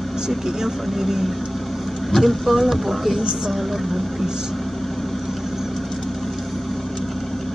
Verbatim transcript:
Speaking of ano rin, Impala Bukis. Impala Bukis.